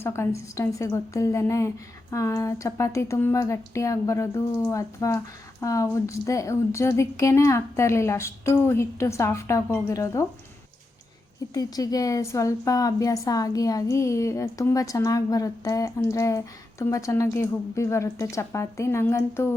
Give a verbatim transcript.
So consistency ಗೊತ್ತಿಲ್ಲದೇ ಚಪಾತಿ ತುಂಬ ಗಟ್ಟಿಯಾಗಿ ಬರೋದು ಅಥವಾ ಉಜ್ಜದೆ ಉಜ್ಜೋದಕ್ಕೇ ಆಗ್ತಾಯಿರಲಿಲ್ಲ, ಅಷ್ಟು ಹಿಟ್ಟು ಸಾಫ್ಟಾಗಿ ಹೋಗಿರೋದು. ಇತ್ತೀಚೆಗೆ ಸ್ವಲ್ಪ ಅಭ್ಯಾಸ ಆಗಿ ಆಗಿ ತುಂಬ ಚೆನ್ನಾಗಿ ಬರುತ್ತೆ, ಅಂದರೆ ತುಂಬ ಚೆನ್ನಾಗಿ ಉಬ್ಬಿ ಬರುತ್ತೆ ಚಪಾತಿ. ನನಗಂತೂ